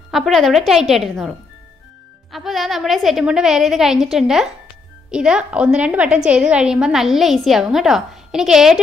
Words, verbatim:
അപ്പോഴതവിടെ ടൈറ്റായിട്ടിരുന്നോളും. അപ്പോൾ ഇതാ നമ്മുടെ സെറ്റ് മുണ്ട് വെയർ ചെയ്ത് കഴിഞ്ഞിട്ടുണ്ട്. ഇത് ഒന്ന് രണ്ട് വട്ടം ചെയ്ത് കഴിയുമ്പോൾ നല്ല ഈസി ആവും കേട്ടോ. എനിക്ക് ഏറ്റവും